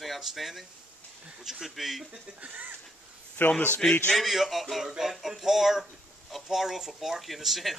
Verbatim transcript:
outstanding, which could be film the speech. Maybe a, a, a, a par, a par off a Barkey in the sand.